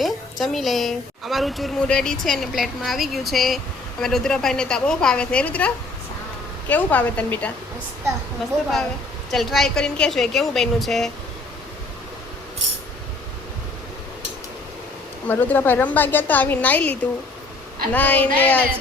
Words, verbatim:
જમી લે. અમારું ચૂરમું રેડી છે ને પ્લેટમાં આવી ગયું છે. અમે રુદ્રભાઈને તો બહુ ભાવે છે. રુદ્ર કેવું ભાવે તને બેટા? મસ્ત મસ્ત ભાવે. ચાલ ટ્રાય કરીને કહેશો કેવું બન્યું છે. અમારા રુદ્રભાઈ રમવા ગયા તો આવી નાઈ લીધું. નાઈને